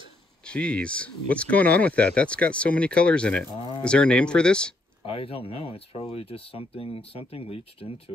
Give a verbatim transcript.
Jeez, what's going on with that? That's got so many colors in it. Uh, Is there a name for this? I don't know. It's probably just something something leached into it.